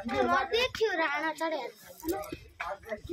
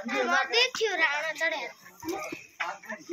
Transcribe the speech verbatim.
देखियो राणा तड़े